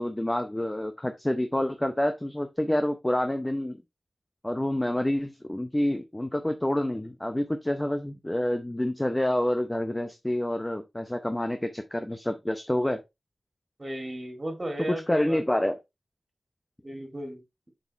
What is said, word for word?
तो दिमाग अ, खट से रिकॉल करता है, तो सोचते हैं कि यार वो पुराने दिन और वो मेमोरीज उनकी, उनका कोई तोड़ नहीं है। अभी कुछ ऐसा बस अ, दिनचर्या और घर गृहस्थी और पैसा कमाने के चक्कर में सब व्यस्त हो गए, वही वो तो तो है कुछ कर ही नहीं अब। पा रहे। बिल्कुल।